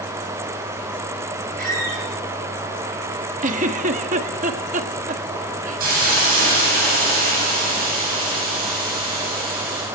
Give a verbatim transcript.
(no speech)